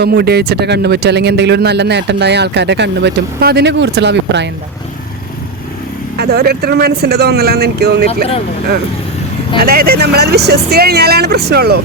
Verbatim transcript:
മുടി വെച്ചിട്ട് കണ്ണു പറ്റും, അല്ലെങ്കിൽ എന്തെങ്കിലും ഒരു നല്ല നേട്ടം ഉണ്ടായ ആൾക്കാരുടെ കണ്ണു പറ്റും. അപ്പൊ അതിനെ കുറിച്ചുള്ള അഭിപ്രായം എന്താ? അത് ഓരോരുത്തരുടെ മനസ്സിന്റെ തോന്നലാന്ന് എനിക്ക് തോന്നിയിട്ടില്ല. അതായത് നമ്മളത് വിശ്വസിച്ച് കഴിഞ്ഞാലാണ് പ്രശ്നമുള്ളൂ.